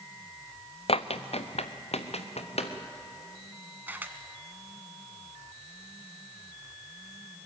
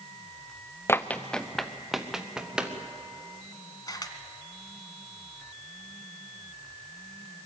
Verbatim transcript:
(no speech)